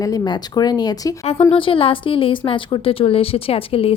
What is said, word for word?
Match করে নিয়েছি। এখন হচ্ছে লাস্টলি লেস ম্যাচ করতে চলে এসেছি। আজকে লেস